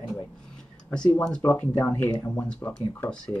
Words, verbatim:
Anyway, I see one's blocking down here and one's blocking across here.